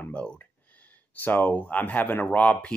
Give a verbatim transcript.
mode. So I'm having to rob people